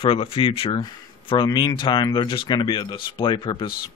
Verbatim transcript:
for the future. For the meantime, they're just going to be a display purpose